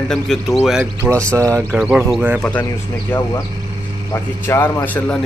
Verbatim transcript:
Phantom के दो egg थोड़ा सा गड़बड़ हो गए हैं, पता नहीं उसमें क्या हुआ। बाकी चार माशाल्लाह